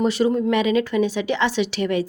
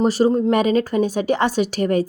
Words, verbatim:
Mushroom marinate होण्यासाठी असंच ठेवायचं.